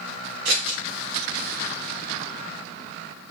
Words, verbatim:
(no speech)